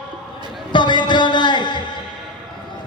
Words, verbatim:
पवित्र नायक